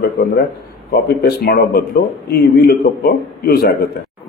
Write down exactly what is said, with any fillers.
ಬೇಕಂದ್ರೆ copy paste ಮಾಡೋ ಬದಲು ಈ ವಿ ಲುಕಪ್ ಯೂಸ್ ಆಗುತ್ತೆ.